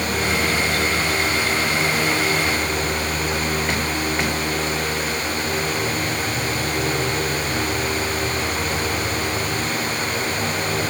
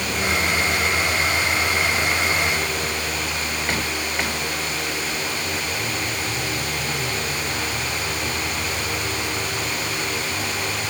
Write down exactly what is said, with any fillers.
(no speech)